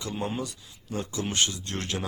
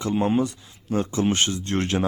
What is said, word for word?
kılmamız kılmışız diyor Cenab-ı